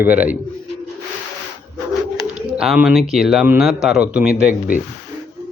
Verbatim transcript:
বেড়াই। আ মানে কি? লাম না তারো, তুমি দেখবে।